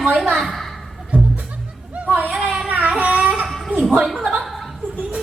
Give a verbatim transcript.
หอยมาหอยอะไรนะแฮหนีหอยมึงละมั้ง